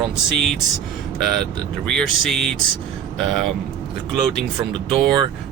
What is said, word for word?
front seats, uh, the, the rear seats, um, the clothing from the door,